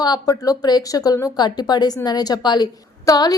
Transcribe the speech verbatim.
అప్పట్లో ప్రేక్షకులను కట్టిపడేసిందనే చెప్పాలి. టాలీవుడ్